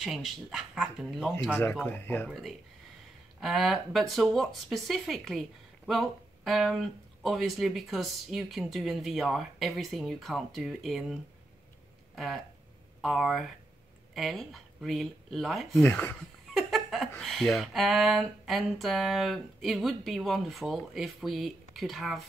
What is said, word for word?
change happened a long time exactly, ago yeah. already. Uh, but so what specifically? Well, um, obviously because you can do in V R everything you can't do in uh, R L, real life. Yeah. yeah. And, and uh, it would be wonderful if we could have